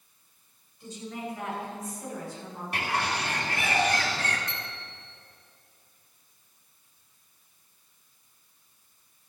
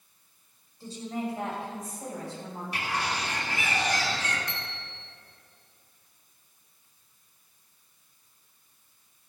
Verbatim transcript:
Did you make that considerate remark?